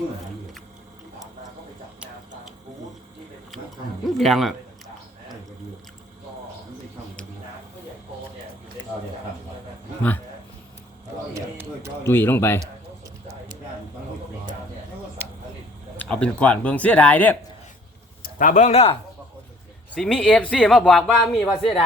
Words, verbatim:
ยังอ่ะมาตุยลงไปเอาเป็นก้อนเบิ่งเสียดายเด้อถ้าเบิ่งเด้อสิมี เอฟ ซี มาบอกว่ามีว่าเสียดาย